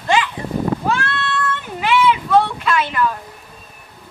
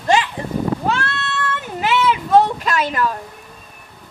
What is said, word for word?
That is one mad volcano.